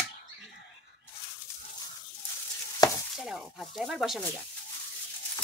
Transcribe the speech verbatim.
চলো ভাতটা এবার বসানো যাক।